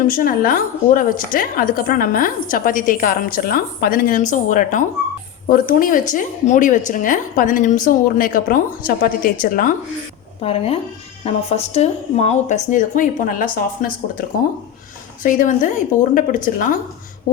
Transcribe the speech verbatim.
நிமிஷம் நல்லா ஊற வச்சுட்டு அதுக்கப்புறம் நம்ம சப்பாத்தி தேய்க்க ஆரம்பிச்சிடலாம். பதினஞ்சு நிமிஷம் ஊறட்டும். ஒரு துணி வச்சு மூடி வச்சுருங்க. பதினஞ்சு நிமிஷம் ஊறினதுக்கப்புறம் சப்பாத்தி தேய்ச்சிடலாம். பாருங்கள், நம்ம ஃபஸ்ட்டு மாவு பிசைஞ்சதுக்கும் இப்போ நல்லா சாஃப்ட்னஸ் கொடுத்துருக்கோம். ஸோ இதை வந்து இப்போ உருண்டை பிடிச்சிடலாம்.